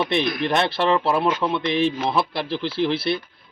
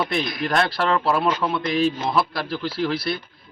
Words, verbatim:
বিধায়ক ছাৰৰ পৰামৰ্শ মতে এই মহৎ কাৰ্যসূচী হৈছে